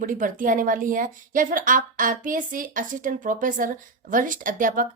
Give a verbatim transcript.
बड़ी भर्ती आने वाली है, या फिर आप आरपीएस से असिस्टेंट प्रोफेसर, वरिष्ठ अध्यापक